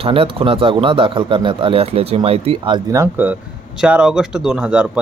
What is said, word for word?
ठाण्यात खुनाचा गुन्हा दाखल करण्यात आले असल्याची माहिती आज दिनांक चार ऑगस्ट दोन हजार